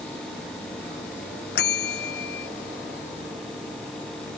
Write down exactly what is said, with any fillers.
(no speech)